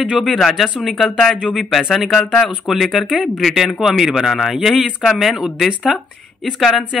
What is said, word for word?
जो भी राजस्व निकलता है, जो भी पैसा निकलता है, उसको लेकर के ब्रिटेन को अमीर बनाना है। यही इसका मेन उद्देश्य था। इस कारण से